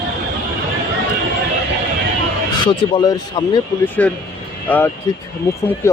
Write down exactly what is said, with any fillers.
সচিবালয়ের সামনে পুলিশের ঠিক মুখোমুখি